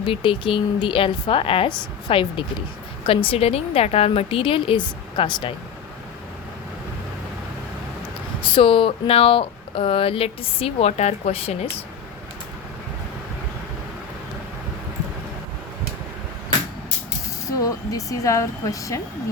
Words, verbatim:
be taking the alpha as five degrees, considering that our material is cast iron. So now uh, let us see what our question is. So this is our question.